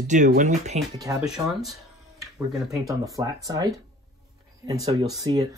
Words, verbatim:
do when we paint the cabochons, we're going to paint on the flat side, and so you'll see it